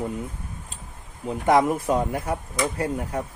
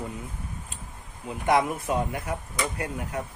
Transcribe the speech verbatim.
หมุนหมุนตามลูกศรนะครับ Open นะครับ